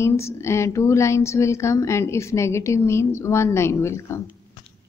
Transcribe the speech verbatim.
means uh, two lines will come, and if negative means one line will come.